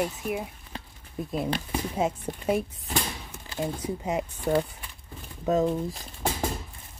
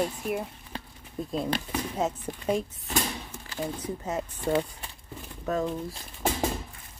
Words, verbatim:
Place here, we getting two packs of plates and two packs of bows